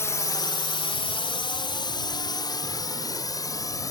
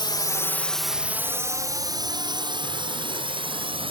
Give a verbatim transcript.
(no speech)